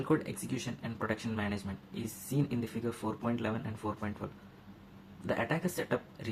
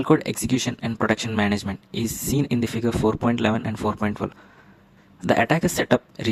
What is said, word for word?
Code execution and protection management is seen in the figure four point eleven and four point twelve. The attacker set up